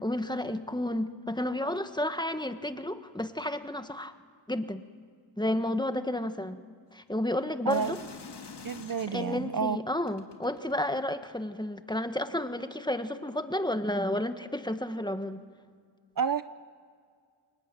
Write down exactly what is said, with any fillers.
ومين خلق الكون. فكانوا بيقعدوا الصراحة يعني يرتجلوا، بس في حاجات منها صح جدا، زي الموضوع ده كده مثلا. وبيقول لك برضو اه، جه في بالي ان يعني انتي اه. اه وانتي بقى ايه رأيك في ال... في الكلام؟ انتي اصلا ليكي فيلسوف مفضل، ولا ولا انت بتحبي الفلسفة في العموم؟ انا